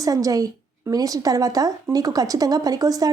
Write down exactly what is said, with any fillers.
Sanjay, minister తర్వాత నీకు ఖచ్చితంగా పనికొస్తాడు.